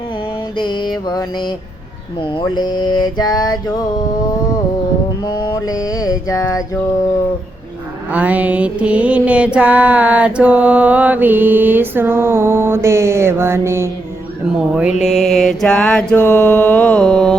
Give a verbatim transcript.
દેવને મોલે જાજો મોલે જાજો અહીંથી ને જાજો વિષ્ણુ દેવને મોલે જાજો